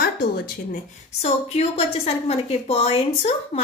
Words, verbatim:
Two వచ్చింది. So క్యూకి వచ్చేసరికి మనకి పాయింట్స్